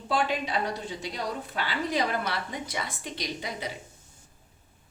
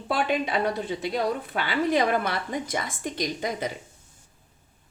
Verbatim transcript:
Important ಅನ್ನೋದ್ರ ಜೊತೆಗೆ ಅವರು ಫ್ಯಾಮಿಲಿ ಅವರ ಮಾತನ್ನ ಜಾಸ್ತಿ ಕೇಳ್ತಾ ಇದ್ದಾರೆ.